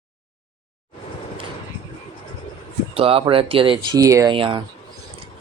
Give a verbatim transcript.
તો આપણે અત્યારે છીએ અહીંયા